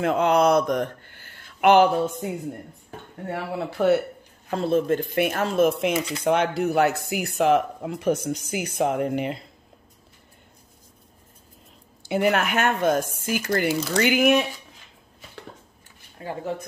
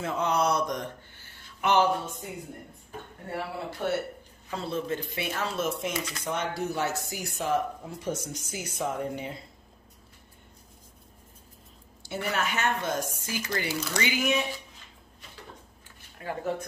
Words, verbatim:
Smell all the, all those seasonings. And then I'm gonna put, I'm a little bit of fan, I'm a little fancy, so I do like sea salt. I'm gonna put some sea salt in there. And then I have a secret ingredient. I gotta go to